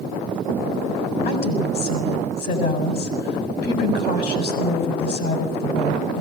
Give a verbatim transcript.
"I didn't see it," said Alice, peeping cautiously over the side of the boat.